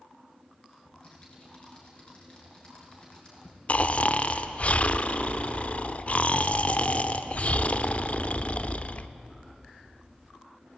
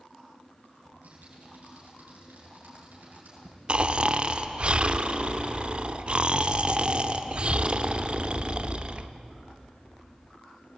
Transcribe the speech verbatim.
(no speech)